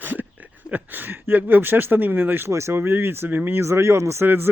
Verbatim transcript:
Якби взагалі штанів не знайшлося, уявіть собі, мені з району серед